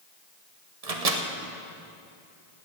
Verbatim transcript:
(no speech)